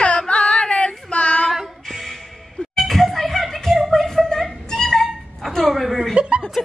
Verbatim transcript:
Come on and smile. Because I had to get away from that demon. I throw it right, baby.